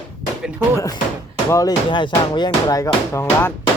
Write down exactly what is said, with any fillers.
เป็นโทษเว้าลี่สิให้สร้างเวียงเท่าไหร่ก็สองล้าน